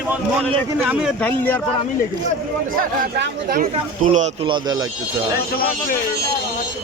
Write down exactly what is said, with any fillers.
তুলা তুলা দেয়া লাগতেছে।